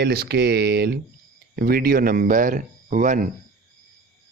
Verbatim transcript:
Scale video number one.